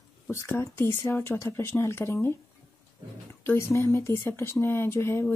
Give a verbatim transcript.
उसका तीसरा और चौथा प्रश्न हल करेंगे। तो इसमें हमें तीसरा प्रश्न जो है वो